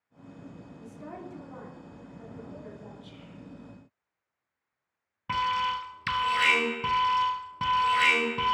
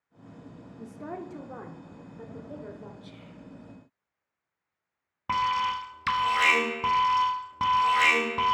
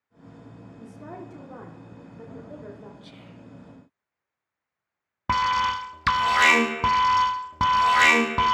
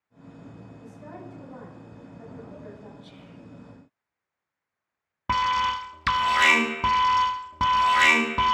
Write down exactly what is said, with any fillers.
He started to run, but the neighbor felt checked.